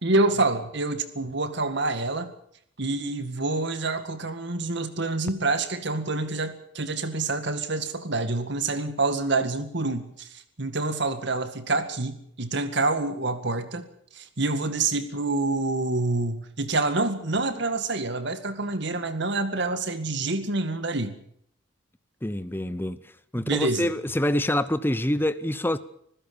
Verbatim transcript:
E eu falo, eu, tipo, vou acalmar ela e vou já colocar um dos meus planos em prática, que é um plano que eu já, que eu já tinha pensado caso eu tivesse faculdade. Eu vou começar a limpar os andares um por um. Então eu falo para ela ficar aqui e trancar o, a porta e eu vou descer pro... E que ela não, não é para ela sair, ela vai ficar com a mangueira, mas não é para ela sair de jeito nenhum dali. Bem, bem, bem. Então você, Beleza. você vai deixar ela protegida e só